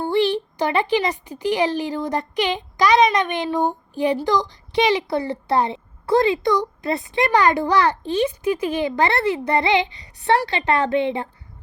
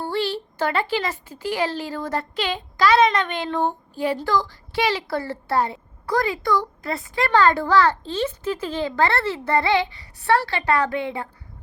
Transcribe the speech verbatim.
ಈ ತೊಡಕಿನ ಸ್ಥಿತಿಯಲ್ಲಿರುವುದಕ್ಕೆ ಕಾರಣವೇನು ಎಂದು ಕೇಳಿಕೊಳ್ಳುತ್ತಾರೆ. ಕುರಿತು ಪ್ರಶ್ನೆ ಮಾಡುವ ಈ ಸ್ಥಿತಿಗೆ ಬರದಿದ್ದರೆ ಸಂಕಟ ಬೇಡ.